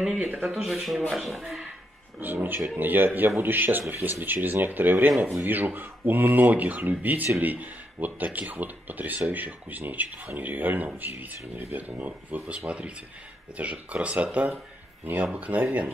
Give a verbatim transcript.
Вид, это тоже очень важно. Замечательно. Я, я буду счастлив, если через некоторое время увижу у многих любителей вот таких вот потрясающих кузнечиков. Они реально удивительные, ребята. Ну, вы посмотрите, это же красота необыкновенная.